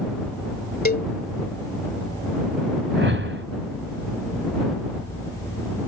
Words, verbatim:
(no speech)